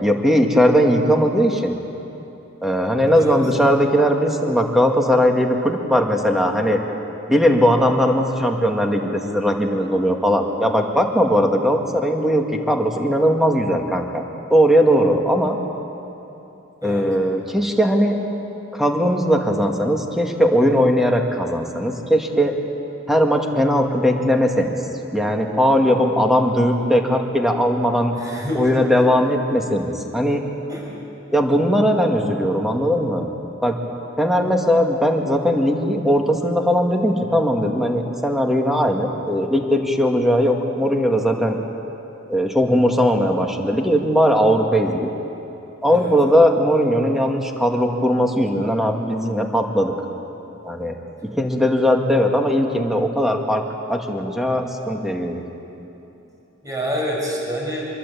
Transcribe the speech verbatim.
Yapıyı içeriden yıkamadığı için e, hani en azından dışarıdakiler bilsin, bak Galatasaray diye bir kulüp var mesela, hani bilin bu adamlar nasıl Şampiyonlar Ligi'nde sizin rakibiniz oluyor falan. Ya bak bakma, bu arada Galatasaray'ın bu yılki kadrosu inanılmaz güzel kanka. Doğruya doğru ama e, keşke hani kadronuzla kazansanız, keşke oyun oynayarak kazansanız, keşke her maç penaltı beklemeseniz. Yani faul yapıp adam dövüp de kart bile almadan oyuna devam etmeseniz. Hani ya bunlara ben üzülüyorum, anladın mı? Bak Fener mesela, ben zaten ligi ortasında falan dedim ki tamam dedim, hani senaryo yine aynı. E, ligde bir şey olacağı yok. Mourinho da zaten e, çok umursamamaya başladı. Ligi dedim bari Avrupa izleyeyim. Avrupa'da da Mourinho'nun yanlış kadro kurması yüzünden abi biz yine patladık. Yani ikincide düzeltti evet, ama ilkinde o kadar fark açılınca sıkıntıya girdik. Ya evet işte hani